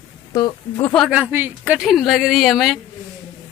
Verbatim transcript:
तो गुफा काफी कठिन लग रही है हमें।